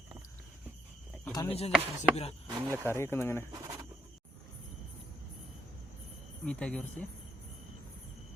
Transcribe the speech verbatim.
നിങ്ങൾ കറി വെക്കുന്ന എങ്ങനെ മീത്താക്കി കുറച്ച്